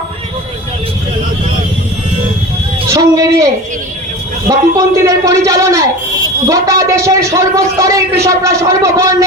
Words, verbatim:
সঙ্গে নিয়ে বামপন্থীদের পরিচালনায় গোটা দেশের সর্বস্তরের কৃষকরা সর্ববর্ণে